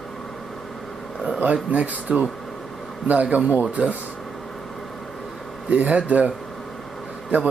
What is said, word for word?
right next to Naga Motors. They had the